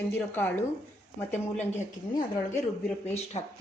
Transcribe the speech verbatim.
ಬೆಂದಿರೋ ಕಾಳು ಮತ್ತು ಮೂಲಂಗಿ ಹಾಕಿದ್ದೀನಿ. ಅದರೊಳಗೆ ರುಬ್ಬಿರೋ ಪೇಸ್ಟ್ ಹಾಕ್ತೀನಿ.